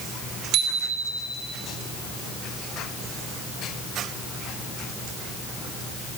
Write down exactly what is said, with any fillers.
(no speech)